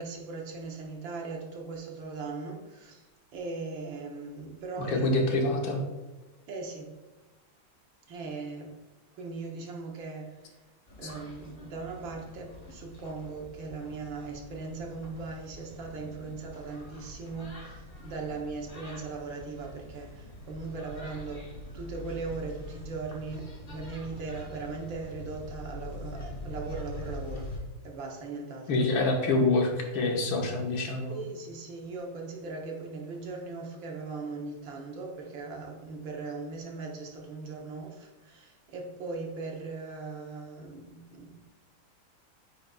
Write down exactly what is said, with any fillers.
l'assicurazione sanitaria, tutto questo te lo danno, e, però... Ok, quindi è privata? Eh sì, e quindi io diciamo che ehm, da una parte suppongo che la mia esperienza con Dubai sia stata influenzata tantissimo dalla mia esperienza lavorativa, perché comunque lavorando tutte quelle ore, tutti i giorni, la mia vita era veramente ridotta a lavoro, a lavoro, lavoro, lavoro e basta, nient'altro. Quindi era più work che social, diciamo. Sì, sì, sì, io considero che poi nei due giorni off che avevamo ogni tanto, perché eh, per un mese e mezzo è stato un giorno off, e poi per, eh,